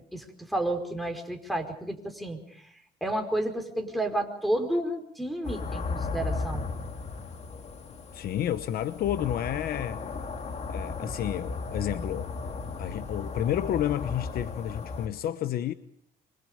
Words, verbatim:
isso que tu falou que não é Street Fighter, porque, tipo assim, é uma coisa que você tem que levar todo um time em consideração. Sim, é o cenário todo, não é, é assim, exemplo, a gen- o primeiro problema que a gente teve quando a gente começou a fazer isso